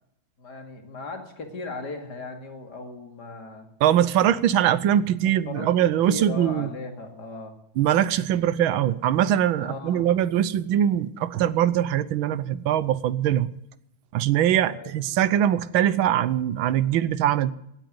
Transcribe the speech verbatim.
ما يعني ما عادش كتير عليها يعني و- او ما او ما اتفرجتش على افلام ما كتير اتفرجتش ابيض كتير واسود اه عليها اه. ومالكش خبره فيها قوي. عامه انا الافلام اه الابيض واسود دي من اكتر برضه الحاجات اللي انا بحبها وبفضلها، عشان هي تحسها كده مختلفه عن عن الجيل بتاعنا.